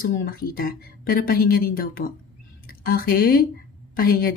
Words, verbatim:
gusto mong makita. Pero pahinga din daw po. Okay? Pahinga